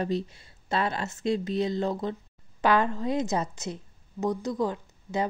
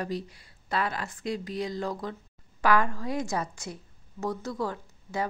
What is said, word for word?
তার আজকে বিয়ের লগন পার হয়ে যাচ্ছে। বন্ধুগণ,